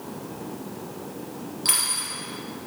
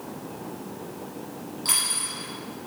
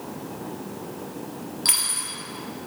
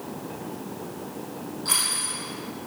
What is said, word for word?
(no speech)